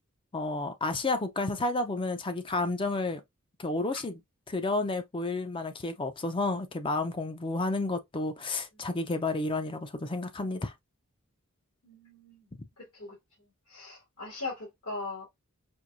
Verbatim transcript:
어, 아시아 국가에서 살다 보면 자기 감정을 이렇게 오롯이 드러내 보일 만한 기회가 없어서 이렇게 마음 공부하는 것도 자기 개발의 일환이라고 저도 생각합니다. 음, 그쵸, 그쵸. 아시아 국가